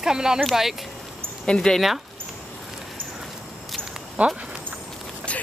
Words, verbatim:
Coming on her bike. Any day now? Well.